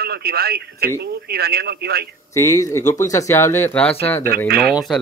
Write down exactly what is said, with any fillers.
Montibáis, sí. Jesús y Daniel Montibáis. Sí, el grupo Insaciable, Raza de Reynosa.